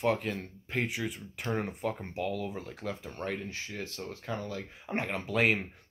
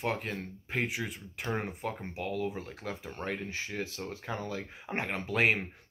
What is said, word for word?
fucking Patriots were turning the fucking ball over like left and right and shit. So it's kind of like, I'm not gonna blame